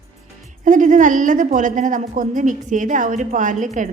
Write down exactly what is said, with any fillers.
എന്നിട്ട് ഇത് നല്ലതുപോലെ തന്നെ നമുക്കൊന്ന് മിക്സ് ചെയ്ത് ആ ഒരു പാലിൽ കിടന്ന്